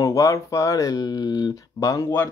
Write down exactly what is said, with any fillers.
Warfare, el Vanguard.